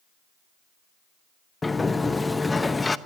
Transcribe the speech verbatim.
(no speech)